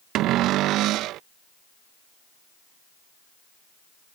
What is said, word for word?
(no speech)